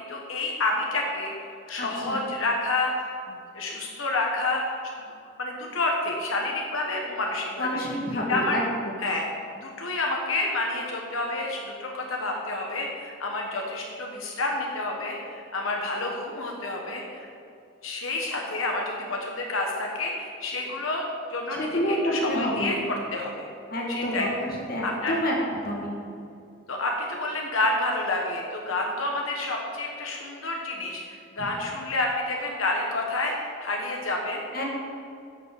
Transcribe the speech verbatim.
তো এই আমিটাকে সহজ রাখা, সুস্থ রাখা, মানে দুটো অর্থে, শারীরিকভাবে এবং মানসিকভাবে আমার, হ্যাঁ দুটোই আমাকে মানিয়ে চলতে হবে, দুটোর কথা ভাবতে হবে, আমার যথেষ্ট বিশ্রাম নিতে হবে, আমার ভালো ঘুম হতে হবে, সেই সাথে আমার যদি পছন্দের কাজ থাকে সেগুলো জন্য নিজেকে একটু সময় দিয়ে করতে হবে। সেটাই আপনার। তো আপনি তো বললেন গান ভালো লাগে, তো গান তো আমাদের সবচেয়ে একটা সুন্দর জিনিস। গান শুনলে আপনি দেখবেন গানের কথায় হারিয়ে যাবেন।